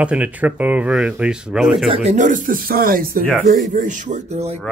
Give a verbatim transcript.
Nothing to trip over, at least relatively. No, exactly. Notice the size. They're yes. very, very short. They're like... Right.